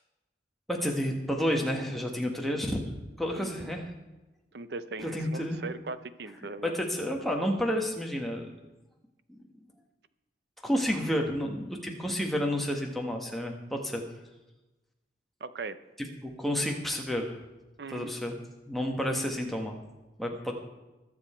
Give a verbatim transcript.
Vai ter de ir para dois, né? Eu já tinha o três. Qual coisa? É? Tu meteste em Já tenho segundo, três. terceiro, quarto e quinto. Vai ter de ser. Opá, não me parece, imagina. Consigo ver, não, tipo, consigo ver a não ser assim tão mal, sinceramente. Pode ser. Ok. Tipo, consigo perceber. Estás a perceber? Não me parece assim tão mal. Vai, pode,